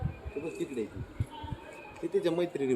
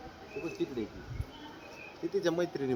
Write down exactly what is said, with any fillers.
तिकडेची तिच्या मैत्रिणी